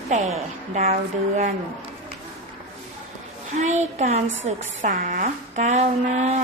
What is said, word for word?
แต่ดาวเดือนให้การศึกษาก้าวหน้า